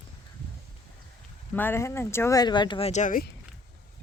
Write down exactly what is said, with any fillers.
મારે હે ને જવાર વાટવા જાવી